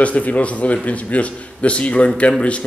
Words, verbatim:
Este filósofo de principios de siglo en Cambridge